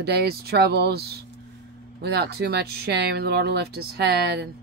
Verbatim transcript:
the day's troubles without too much shame, and the Lord will lift his head. And